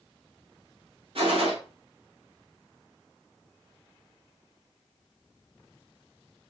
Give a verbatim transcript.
(no speech)